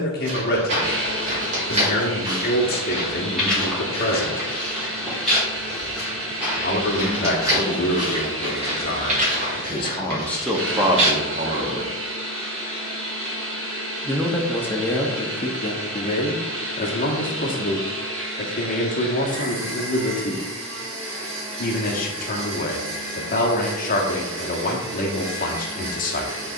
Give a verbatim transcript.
There came a red line. Comparing the old state thing to the present. Oliver leaned back a little wearily at the time, his arm still throbbing horribly. You know that Monseigneur will keep that remain as long as possible, that he may enjoy more solitude and liberty. Even as she turned away, the bell rang sharply and a white label flashed into sight.